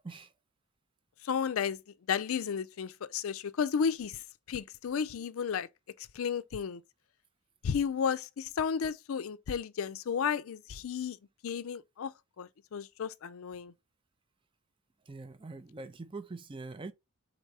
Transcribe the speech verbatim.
someone that is that lives in the twenty-first century, because the way he speaks, the way he even like explain things, he was he sounded so intelligent. So why is he behaving? Oh god, it was just annoying. Yeah, I like hypocrisy. And I